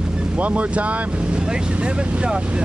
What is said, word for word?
One more time. Lacey Nimitz, Josh.